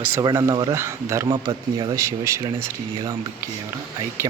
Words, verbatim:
ಬಸವಣ್ಣನವರ ಧರ್ಮಪತ್ನಿಯಾದ ಶಿವಶರಣೆ ಶ್ರೀ ಲೀಲಾಂಬಿಕೆಯವರ ಐಕ್ಯ